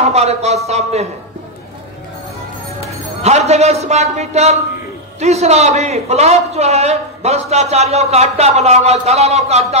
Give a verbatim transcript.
हमारे पास सामने है। हर जगह स्मार्ट मीटर। तीसरा, अभी ब्लॉक जो है भ्रष्टाचारियों का अड्डा बना हुआ है, दलालों का अड्डा